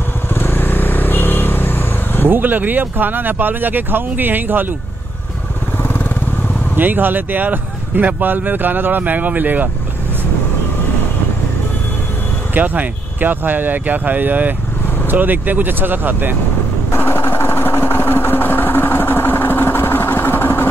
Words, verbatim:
भूख लग रही है, अब खाना नेपाल में जाके खाऊं कि यहीं खा लूं? यहीं खा लेते यार, नेपाल में खाना थोड़ा महंगा मिलेगा। क्या खाएं, क्या खाया जाए, क्या खाया जाए? चलो देखते हैं, कुछ अच्छा सा खाते हैं।